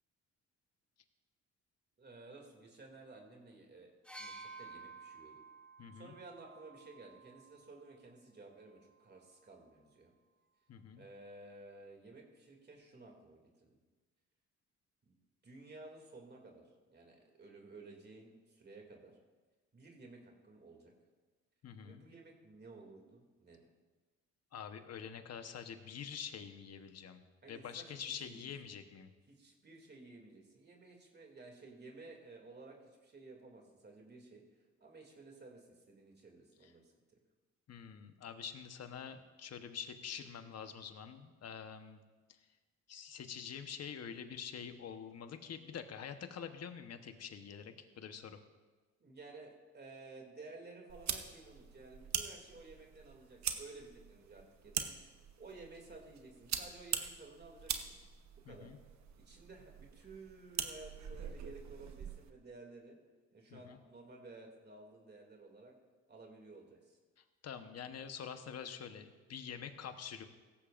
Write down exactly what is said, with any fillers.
Ee, dostum geçenlerde annemle e, mutfakta yemek pişiriyorduk. Hı hı. Sonra bir anda aklıma bir şey geldi. Kendisine sordum ve kendisi cevap veremedi. Çok kararsız kaldım mevzuya. Hı hı. Ee, yemek pişirirken şunu aklıma getirdim. Dünyanın sonuna kadar yani ölüm öleceğin süreye kadar bir yemek hakkın olacak. Hı hı. Ve bu yemek ne olurdu? Neden? Abi ölene kadar sadece bir şey mi yiyebileceğim? Ve Hayır başka sadece hiçbir şey hiç yiyemeyecek miyim? hiçbir şey yiyemeyeceksin. Yeme içme yani şey yeme e, olarak hiçbir şey yapamazsın. Sadece bir şey. Ama içmede serbest istediğini içebilirsin. Onda bir sıkıntı yok. Hmm, abi şimdi sana şöyle bir şey pişirmem lazım o zaman. Eee, seçeceğim şey öyle bir şey olmalı ki... Bir dakika, hayatta kalabiliyor muyum ya tek bir şey yiyerek? Bu da bir soru. Yani e, değerleri falan her şeyi unut. Yani bütün her şeyi o yemekten alacaksın. Öyle bir teknoloji artık yeter. O yemeği sadece yiyeceksin. Sadece o yemeğin tadını alacaksın. Bu Hı kadar. hı. İçinde bütün hayatın boyunca gerekli olan besin ve değerleri e, Hı şu hı. an normal bir hayatında aldığın değerler olarak alabiliyor olacaksın. Tamam, yani soru aslında biraz şöyle. Bir yemek kapsülü.